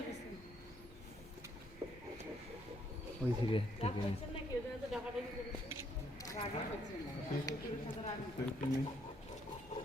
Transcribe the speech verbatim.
ওই থেকে থেকে